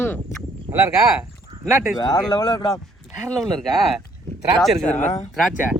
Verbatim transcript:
நல்லா இருக்கா? என்ன டேஸ்ட்? வேற லெவல்ல இருக்குடா. வேற லெவல்ல இருக்கா? திராட்சை இருக்கு தெரியுமா? திராட்சை